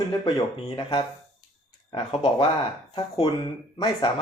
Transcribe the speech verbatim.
ขึ้นด้วยประโยคนี้นะครับอ่าเขาบอกว่าถ้าคุณไม่สามารถ